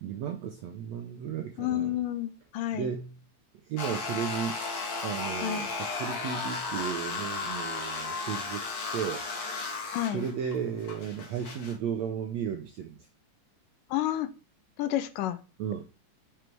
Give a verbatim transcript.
にまんかさんまんぐらいかな。はい、で今それにあの、はい、Apple ティーブイ っていうのを接続して、はい、それであの配信の動画も見るようにしてるんです。ああ、そうですか。うん。